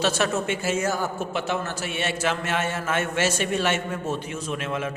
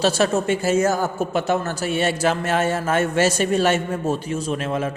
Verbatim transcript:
अच्छा टॉपिक है ये, आपको पता होना चाहिए एग्जाम में आया ना आए, वैसे भी लाइफ में बहुत यूज़ होने वाला